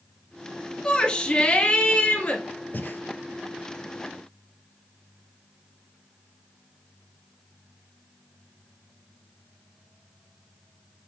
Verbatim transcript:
For shame!